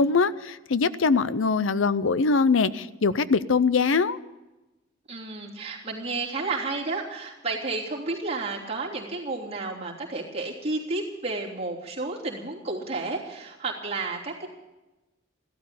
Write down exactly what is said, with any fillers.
chung á, thì giúp cho mọi người họ gần gũi hơn nè, dù khác biệt tôn giáo. Ừm, mình nghe khá là hay đó. Vậy thì không biết là có những cái nguồn nào mà có thể kể chi tiết về một số tình huống cụ thể hoặc là các cái